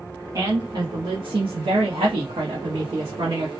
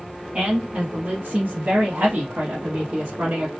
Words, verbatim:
And as the lid seems very heavy, cried Epimetheus, running